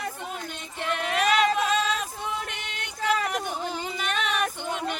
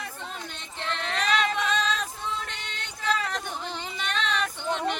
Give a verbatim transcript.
सुन के बांसुरी का धुन सुन